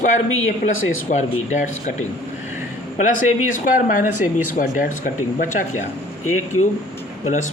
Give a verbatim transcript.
square B, ये plus A square B, dates cutting, plus A B square minus A B square, dates cutting, बचा क्या, ए cube plus